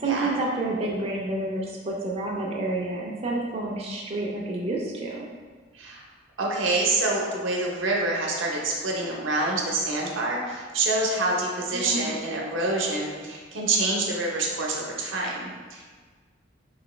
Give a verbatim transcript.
Sometimes after a big rain, the river splits around an area instead of flowing straight like it used to. Okay, so the way the river has started splitting around the sandbar shows how deposition Hmm. and erosion can change the river's course over time.